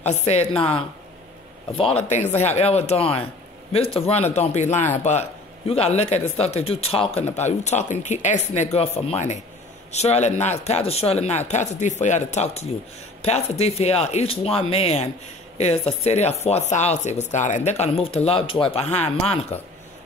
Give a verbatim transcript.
I said, now, of all the things I have ever done, Mister Runner don't be lying, but you got to look at the stuff that you're talking about. You talking, keep asking that girl for money. Shirley Knox, Pastor Shirley Knox, Pastor D four L to talk to you. Pastor D four L, each one man is a city of four thousand, it was God, and they're going to move to Lovejoy behind Monica.